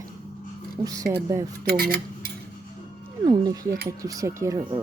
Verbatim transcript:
у себе в тому. Ну, у них є такі всякі